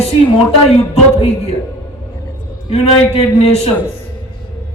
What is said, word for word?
એસી મોટા યુદ્ધો થઈ ગયા. United Nations